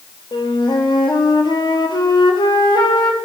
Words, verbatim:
(no speech)